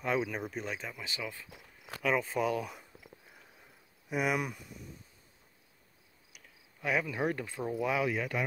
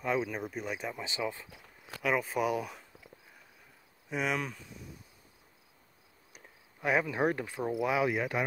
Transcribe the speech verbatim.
I would never be like that myself. I don't follow. Um, I haven't heard them for a while yet. I